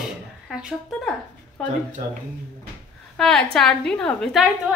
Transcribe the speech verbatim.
এক সপ্তাহ না, কদিন? চার দিন। হ্যাঁ চার দিন হবে, তাই তো।